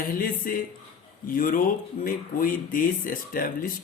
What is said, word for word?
पहले से यूरोप में कोई देश एस्टेब्लिश